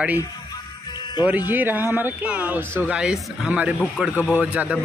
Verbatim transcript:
गाड़ी। और ये रहा हमारा क्या। सो गाइस हमारे भुक्कड़ को बहुत ज़्यादा